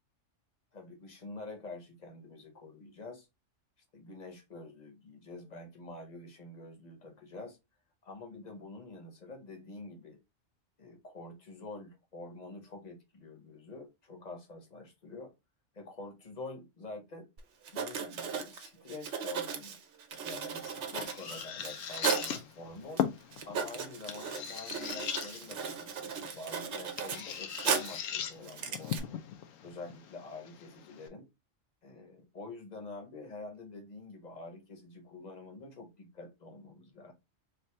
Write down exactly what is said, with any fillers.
Tabii ışınlara karşı kendimizi koruyacağız. İşte güneş gözlüğü giyeceğiz. Belki mavi ışın gözlüğü takacağız. Ama bir de bunun yanı sıra dediğin gibi e, kortizol hormonu çok etkiliyor gözü. Çok hassaslaştırıyor. E kortizol zaten stres hormonu. Ama aynı zamanda bazı ilaçların da bazı ilaçların da etken maddesi olan bu hormon. Özellikle ağrı kesicilerin. Ee, o yüzden abi herhalde dediğin gibi ağrı kesici kullanımında çok dikkatli olmamız lazım.